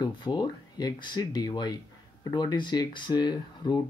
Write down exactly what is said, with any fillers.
to four x dy. But what is x? Root